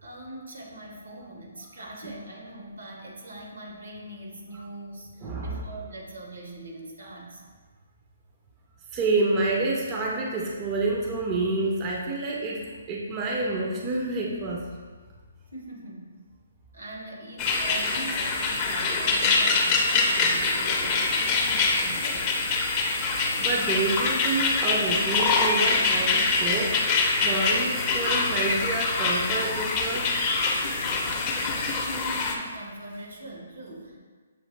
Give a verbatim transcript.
Um, check my phone. It's tragic, I know, but it's like my brain needs news before blood circulation even starts. Same, my day start with scrolling through memes. I feel like it's it my emotional breakfast. And each uh, each scroll feels like a different conversation with myself. But don't you think our routines over time so morning scrolling might be a comfort ritual? Comfort ritual, true.